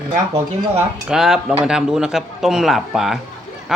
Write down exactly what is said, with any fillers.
ครับขอกินแล้วครับครับลองมาทำดูนะครับต้มหลาบป่า